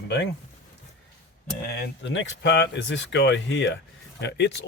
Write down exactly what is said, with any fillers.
Bang. And the next part is this guy here. Now it's